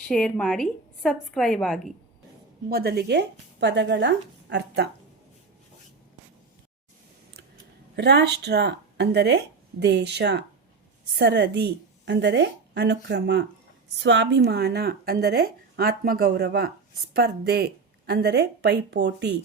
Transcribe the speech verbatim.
Share ಮಾಡಿ, subscribe ಆಗಿ. ಮೊದಲಿಗೆ ಪದಗಳ ಅರ್ಥ. ರಾಷ್ಟ್ರ ಅಂದರೆ ದೇಶ, ಸರದಿ ಅಂದರೆ ಅನುಕ್ರಮ, ಸ್ವಾಭಿಮಾನ ಅಂದರೆ ಆತ್ಮಗೌರವ, ಸ್ಪರ್ಧೆ ಅಂದರೆ ಪೈಪೋಟಿ,